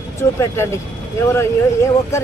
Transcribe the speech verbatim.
చూపెట్టండి. ఎవరో ఏ ఒక్కరి